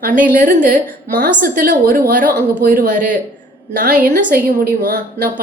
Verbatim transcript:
அன்னையிலேருந்து மாதத்தில் ஒரு வாரம் அங்கே போயிடுவார். நான் என்ன செய்ய முடியுமா? நான்